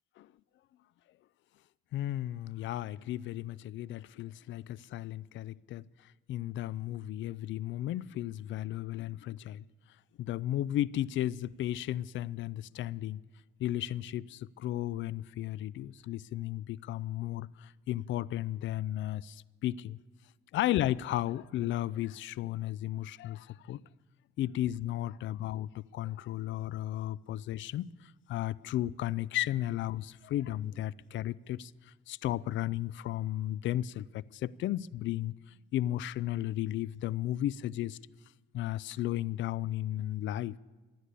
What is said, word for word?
Hmm, yeah, I agree, very much agree. That feels like a silent character in the movie. Every moment feels valuable and fragile. The movie teaches the patience and understanding. Relationships grow when fear reduces. Listening become more important than uh, speaking. I like how love is shown as emotional support. It is not about a control or uh, possession. Uh, true connection allows freedom that characters stop running from themselves. Acceptance bring emotional relief. The movie suggests uh, slowing down in life.